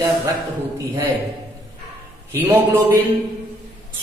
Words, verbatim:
रक्त होती है। हीमोग्लोबिन